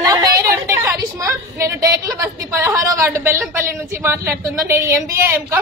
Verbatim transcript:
నా పేరేంటి కరిష్మా, నేను టేకుల బస్తీ పదహారో వార్డు బెల్లంపల్లి నుంచి మాట్లాడుతున్నా. నేను ఎంబీఏ ఎంకామ్